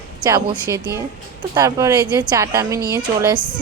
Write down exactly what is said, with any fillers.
চা বসিয়ে দিয়ে। তো তারপর এই যে চাটা আমি নিয়ে চলে এসেছি।